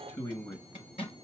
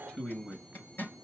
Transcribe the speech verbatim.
two in width.